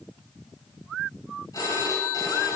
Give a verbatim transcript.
(no speech)